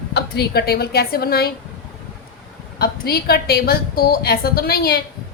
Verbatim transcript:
अब थ्री का टेबल कैसे बनाएं? अब थ्री का टेबल तो ऐसा तो नहीं है